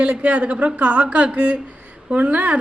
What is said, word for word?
அதுக்கப்புறம் காக்காக்கு ஒன்று